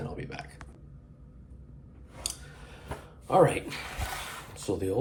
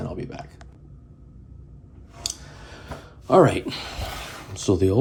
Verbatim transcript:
and I'll be back. All right, so the old